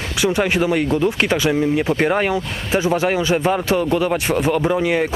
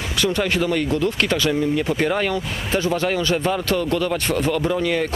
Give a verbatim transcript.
Przyłączają się do mojej głodówki, także mnie popierają. Też uważają, że warto głodować w, w obronie